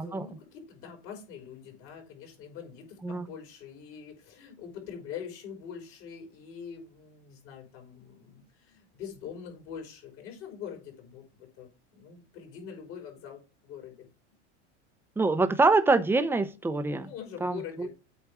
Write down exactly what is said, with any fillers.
Ну, какие-то, да, опасные люди, да, конечно, и бандитов там Да. больше, и употребляющих больше, и, м, не знаю, там, бездомных больше. Конечно, в городе это бо это, ну, приди на любой вокзал в городе. Ну, вокзал- это отдельная история. Ну, он же в Там вот городе.